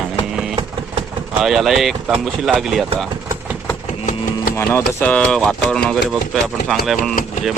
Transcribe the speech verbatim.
आणि याला एक तांबूशी लागली आता. म्हणावं तसं वातावरण वगैरे बघतोय आपण चांगलं आहे, पण जे